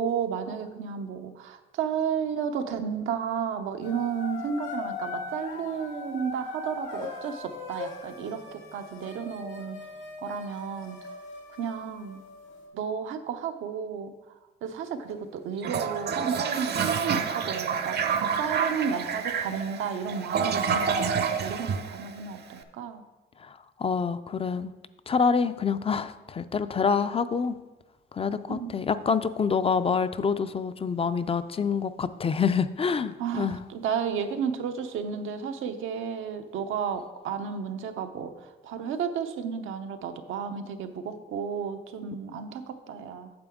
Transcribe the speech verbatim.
어 만약에 그냥 뭐 '잘려도 된다.' 뭐 이런 생각을 하면 그러니까 막 '잘린다 하더라도 어쩔 수 없다.' 약간 이렇게까지 내려놓은 거라면 그냥 너 할 거 하고 근데 사실 그리고 또 의도로 좀 자르는 것도 그러니까 '자르는 날까지 간다.' 이런 마음으로 그냥 내려놓고 가면 그냥 어떨까? 아 그래. 차라리 그냥 다 될 대로 되라 하고 그래야 될 것 같아. 음. 약간 조금 너가 말 들어줘서 좀 마음이 나아진 것 같아. 아 또 나의 얘기는 들어줄 수 있는데 사실 이게 너가 아는 문제가 뭐 바로 해결될 수 있는 게 아니라 나도 마음이 되게 무겁고 좀 안타깝다 야.